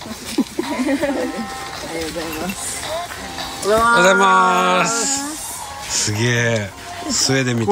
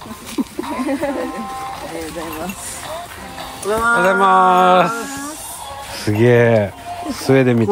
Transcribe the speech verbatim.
ありがとうございます。おはようございます。すげえ。スウェーデンみたい。